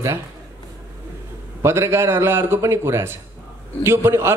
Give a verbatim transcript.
पत्रकारहरूलाई अर्को पनि कुरा छ, त्यो पनि